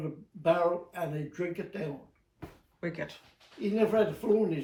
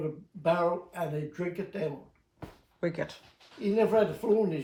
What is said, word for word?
a barrel and he'd drink it down. Wicked. He never had a flaw in his